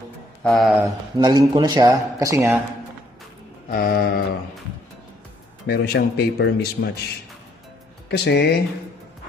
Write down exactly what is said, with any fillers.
uh, nalink ko na siya kasi nga uh, meron siyang paper mismatch. Kasi